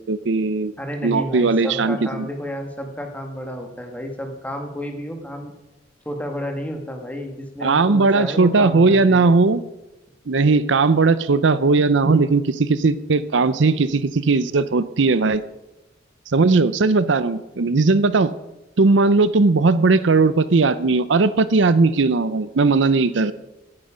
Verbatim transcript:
जो कि अरे नहीं नौकरी भाई, वाले इंसान सबका की काम देखो यार, सबका काम बड़ा होता है भाई। सब काम कोई भी हो, काम छोटा बड़ा नहीं होता भाई, जिसमें आपको काम बड़ा मजा आए वो छोटा काम हो या ना करिए। हो, नहीं काम बड़ा छोटा हो या ना हो, लेकिन किसी किसी के काम से ही किसी किसी की इज्जत होती है भाई। समझ रहे हो, सच बता रहा हूँ, रीजन बताऊं। तुम मान लो तुम बहुत बड़े करोड़पति आदमी हो, अरबपति आदमी क्यों ना हो भाई, मैं मना नहीं कर,